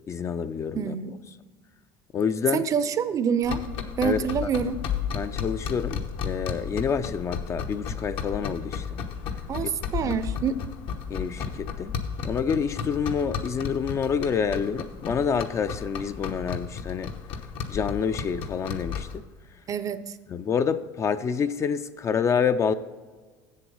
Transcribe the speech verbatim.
izin alabiliyorum daha Hmm. doğrusu. O yüzden Sen çalışıyor muydun ya? Ben evet ben, hatırlamıyorum. ben çalışıyorum. Ee, yeni başladım hatta. Bir buçuk ay falan oldu işte. Aa süper. N- Yeni bir şirkette. Ona göre iş durumu, izin durumunu ona göre ayarlıyorum. Bana da arkadaşlarım Lizbon'u önermişti. Hani canlı bir şehir falan demişti. Evet. Bu arada partileyecekseniz Karadağ ve Bal